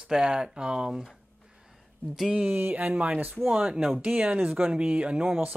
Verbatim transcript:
that um, dn minus one, no, dn is going to be a normal